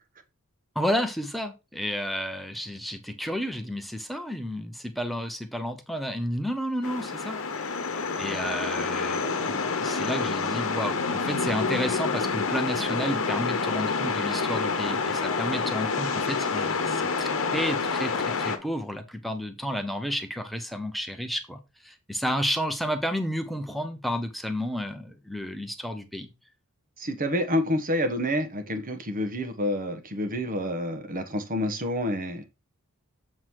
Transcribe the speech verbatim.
Voilà, c'est ça et heu, j'ai j'étais curieux, j'ai dit: «Mais c'est ça?» il me «C'est pas l'en c'est pas l'entrain là?» il me dit: «Non, non, non, non, c'est ça» et heu, c'est là que j'ai dit: «Waouh!» en fait, c'est intéressant parce que le plan national, il permet de te rendre compte de l'histoire du pays et ça permet de te rendre compte qu'en fait, il c'est très, très, très, très pauvre la plupart du temps, la Norvège. C'est que récemment que c'est riche, quoi et ça a change ça m'a permis de mieux comprendre paradoxalement, heu, le l'histoire du pays. Si tu avais un conseil à donner à quelqu'un qui veut vivre, heu, qui veut vivre, heu, la transformation et